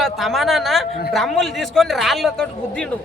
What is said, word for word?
తమానా బ్రహ్మలు తీసుకొని రాళ్లతో గుద్దిండు.